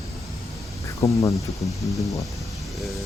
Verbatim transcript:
그것만 조금 힘든 것 같아요. 네.